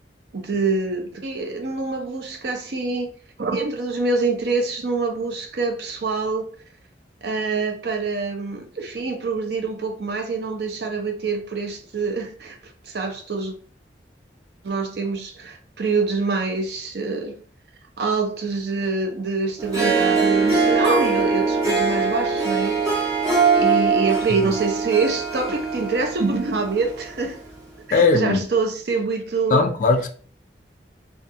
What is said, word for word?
de, de numa busca assim, dentro dos meus interesses, numa busca pessoal uh, para, enfim, progredir um pouco mais e não me deixar abater por este, sabes, todos nós temos períodos mais uh, altos de, de estabilidade emocional e outros períodos mais baixos, não é? E, e é por aí, não sei se este tópico te interessa, porque realmente é, já estou a ser muito... Não, claro.